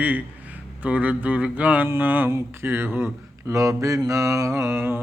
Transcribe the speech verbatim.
তোর দুর্গা নাম কেহ লবে না।